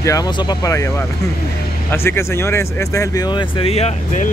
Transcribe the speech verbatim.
llevamos sopas para llevar. Así que señores, este es el video de este día del